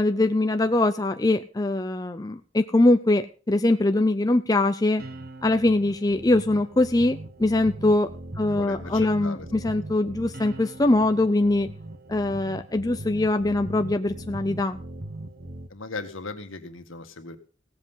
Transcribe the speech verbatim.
determinata cosa e uhm, e comunque per esempio alle tue amiche non piace, alla fine dici: "Io sono così, mi sento uhm, Vorrebbe ho la accettare, mi sì. sento giusta in questo modo, quindi, uhm, è giusto che io abbia una propria personalità." E magari son le amiche che iniziano a segue